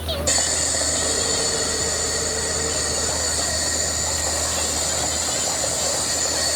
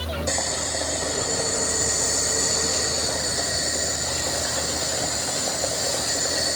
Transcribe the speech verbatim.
(no speech)